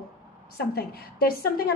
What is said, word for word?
something. There's something